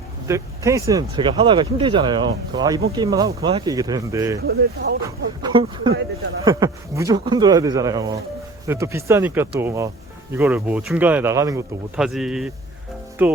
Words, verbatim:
근데 테니스는 제가 하다가 힘들잖아요. 그럼 아 이번 게임만 하고 그만할게 이게 되는데 오늘 다 돌아야 되잖아요. 무조건 돌아야 되잖아요. 근데 또 비싸니까 또 막 이거를 뭐 중간에 나가는 것도 못하지.